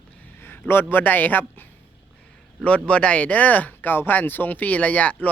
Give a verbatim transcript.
รถบ่ได้ครับรถบ่ได้เด้อเก้าพันส่งฟรีระยะ